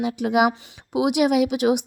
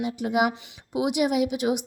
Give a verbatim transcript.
అన్నట్లుగా పూజ వైపు చూస్తూ